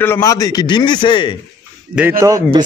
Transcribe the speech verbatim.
মাদি কি ডিম দিছে দেই তো